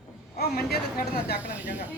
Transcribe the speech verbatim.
ਉਹ ਮੰਜੇ ਤੇ ਛੱਡਣਾ ਚੱਕ ਲੈ ਜੰਗਾ